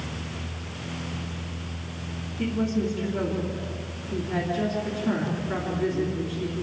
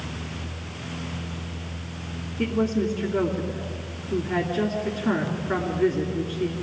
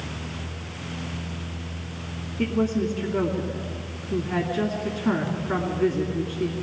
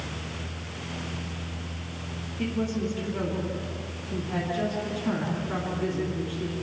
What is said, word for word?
It was Mister Gautam, who had just returned from a visit which the